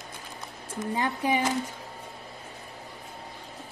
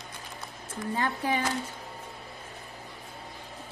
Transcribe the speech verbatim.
some napkins.